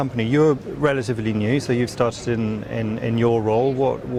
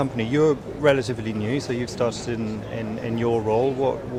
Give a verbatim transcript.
Company, you're relatively new, so you've started in, in, in your role. What,